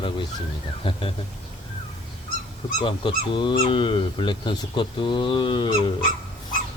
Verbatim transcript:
하고 있습니다. 흑과암꽃 둘, 블랙턴 수컷 둘.